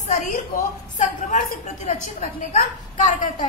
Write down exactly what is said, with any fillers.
शरीर को संक्रमण से प्रतिरक्षित रखने का कार्य करता है।